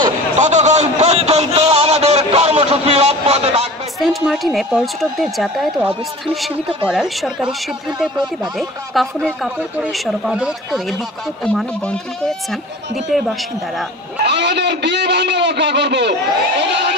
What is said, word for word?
ততক্ষণ পর্যন্ত আমাদের কর্মসূচি অব্যাহত থাকবে। সেন্ট মার্টিনে পর্যটকদের যাতায়াত ও অবস্থান সীমিত করার সরকারি সিদ্ধান্তের প্রতিবাদে কাফনের কাপড় পরে সড়ক অবরোধ করে বিক্ষোভ ও মানববন্ধন করেছেন দ্বীপের বাসিন্দারা। আমাদের